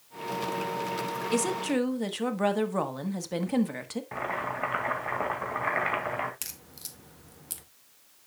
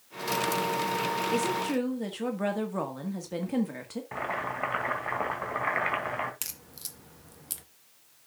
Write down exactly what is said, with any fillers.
Is it true that your brother Roland has been converted?